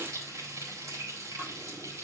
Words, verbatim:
(no speech)